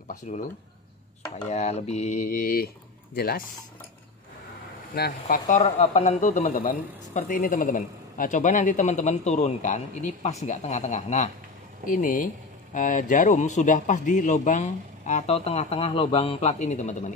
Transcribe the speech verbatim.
Lepas dulu supaya lebih jelas. Nah, faktor uh, penentu teman-teman seperti ini teman-teman. Nah, coba nanti teman-teman turunkan, ini pas nggak tengah-tengah. Nah, ini uh, jarum sudah pas di lubang atau tengah-tengah lubang plat ini teman-teman.